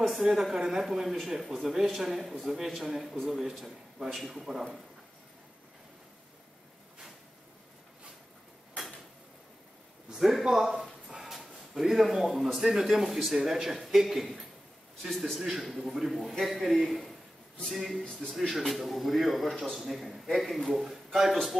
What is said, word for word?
Seveda, kar je najpomembnejše, ozaveščanje, ozaveščanje, ozaveščanje vaših uporabnikov. Zdaj pa preidemo na naslednjo temo, ki se je reče hacking. Vsi ste slišali, da govorimo o hackerjih, vsi ste slišali, da govorijo več čas o nekem hackingu. Kaj to sploh